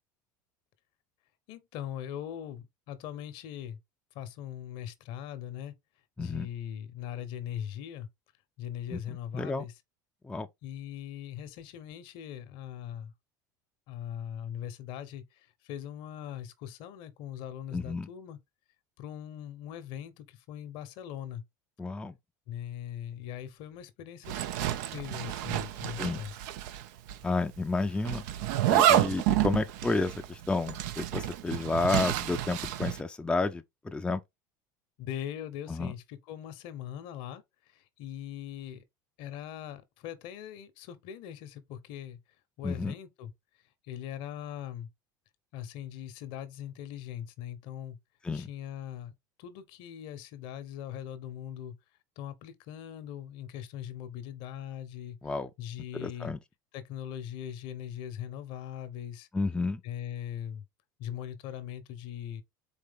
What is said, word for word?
Então, eu atualmente faço um mestrado, né, Uhum. de na área de energia, de energias Uhum. Legal. renováveis, Uau. e recentemente a a universidade fez uma excursão, né, com os alunos da Uhum. turma para um um evento que foi em Barcelona, Uau. né, e aí foi uma experiência super incrível, assim, na verdade. Ah, imagino. E e como é que foi essa questão? O que que você fez lá? Deu tempo de conhecer a cidade, por exemplo? Deu, deu sim. A Aham. gente ficou uma semana lá e era foi até surpreendente, assim, porque o Uhum. evento, ele era, assim, de cidades inteligentes, né, então Sim. tinha tudo que as cidades ao redor do mundo estão aplicando em questões de mobilidade, Uau, de interessante. tecnologias de energias renováveis, Uhum. eh, de monitoramento de